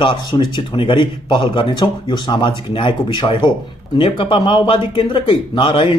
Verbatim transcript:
तर सुनिश्चित हुने गरी पहल गर्नेछौं। यो सामाजिक न्यायको विषय हो। नेकपा माओवादी केन्द्रकै नारायण